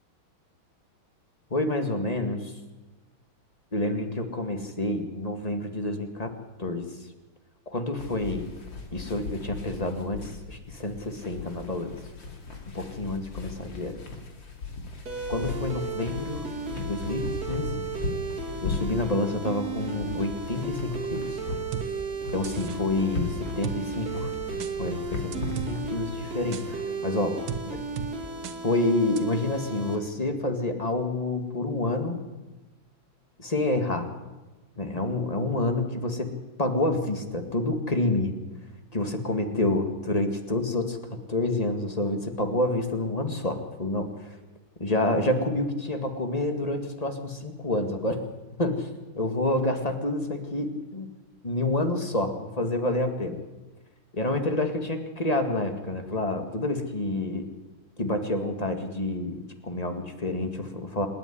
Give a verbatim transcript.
Foi mais ou menos. Eu lembro que eu comecei em novembro de dois mil e quatorze. Quando foi isso, eu tinha pesado antes, acho que cento e sessenta na balança. Um pouquinho antes de começar a dieta. Quando foi novembro de dois mil e quinze, eu subi na balança, eu tava com oitenta e cinco quilos. Então assim, foi setenta e cinco, foi setenta e cinco quilos diferente. Mas ó, foi, imagina assim, você fazer algo por um ano sem errar, né? É um, é um ano que você pagou à vista todo o crime que você cometeu durante todos os outros quatorze anos da sua vida, você pagou à vista num ano só. Falou, não, já, já comi o que tinha para comer durante os próximos cinco anos, agora eu vou gastar tudo isso aqui em um ano só, fazer valer a pena. E era uma mentalidade que eu tinha criado na época, né? Falar, toda vez que, que batia a vontade de, de comer algo diferente, eu falava,